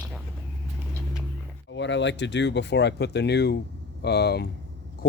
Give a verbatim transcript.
What I like to do before I put the new um,